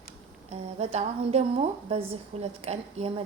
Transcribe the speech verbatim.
በጣም አሁን ደግሞ በዚህ ሁለት ቀን